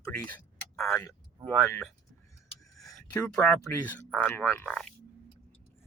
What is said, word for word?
properties on one, two properties on one lot.